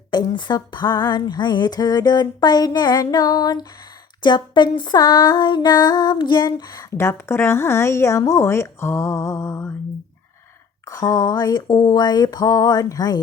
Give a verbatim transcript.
เป็นสะพานให้เธอเดินไปแน่นอนจะเป็นสายน้ำเย็นดับกระหายยามโหยอ่อนคอยอวยพรให้